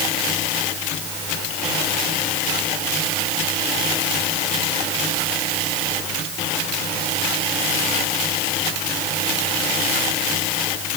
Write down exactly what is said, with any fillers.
(no speech)